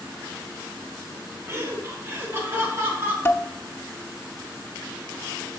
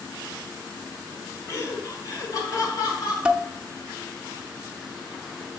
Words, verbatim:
(no speech)